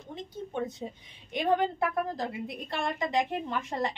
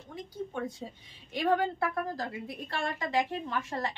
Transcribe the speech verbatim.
উনি কি পরেছে, এভাবে তাকানোর দরকার নেই। এই কালারটা দেখেন মাশাআল্লাহ